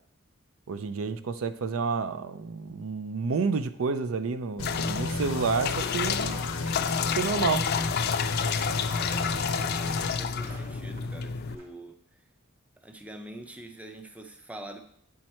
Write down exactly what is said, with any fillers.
Hoje em dia a gente consegue fazer uma- um mundo de coisas ali no, no celular, só que, que é normal. Faz todo sentido, cara. Tipo, antigamente, se a gente fosse falar